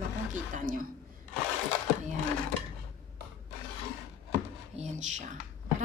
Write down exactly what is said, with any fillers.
Kung kita nyo. Ayan. Ayan siya.